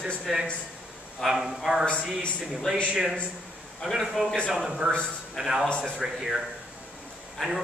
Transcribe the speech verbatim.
statistics, um, R R C simulations. I'm going to focus on the burst analysis right here. And